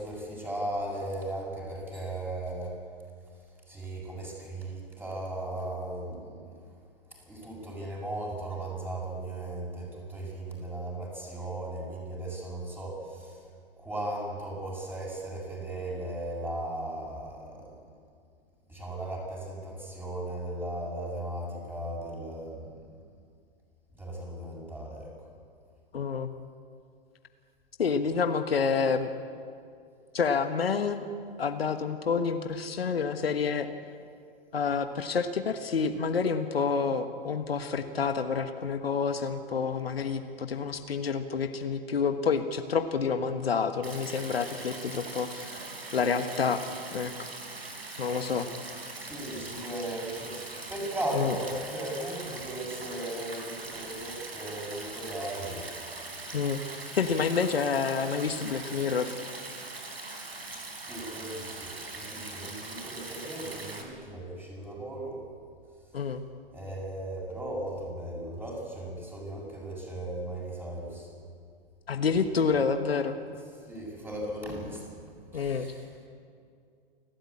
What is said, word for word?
ufficiale, anche perché sì, come scritta il tutto viene molto romanzato, ovviamente, tutto ai fini della narrazione, quindi adesso non so quanto possa essere fedele la, diciamo, la rappresentazione della, della tematica del, della salute mentale, ecco. Mm. Sì, diciamo che cioè, a me ha dato un po' l'impressione di una serie eh, per certi versi magari un po', un po' affrettata per alcune cose, un po' magari potevano spingere un pochettino di più, e poi c'è troppo di romanzato, non mi sembra rifletti troppo la realtà, ecco, non lo so. Sì, eh, peccato, Mm, perché comunque deve essere piuttosto editoriale. mm. Senti, ma invece hai mai visto Black Mirror? Sì, l'ho visto, l'ho visto, l'ho visto per sapere, l'ultimo che è uscito da poco, Mm. eh, però molto bello. Tra l'altro c'è un episodio anche dove c'è Miley Cyrus, Addirittura, davvero? sì, che fa la protagonista. Mm.